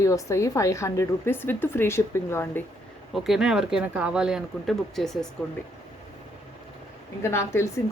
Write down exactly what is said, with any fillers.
వస్తాయి five hundred rupees with free షిప్పింగ్లో అండి. ఓకేనా, ఎవరికైనా కావాలి అనుకుంటే బుక్ చేసేసుకోండి. ఇంకా నాకు తెలిసి